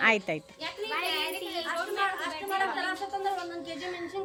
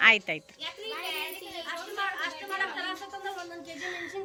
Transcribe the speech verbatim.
ಆಯ್ತಾಯ್ತು.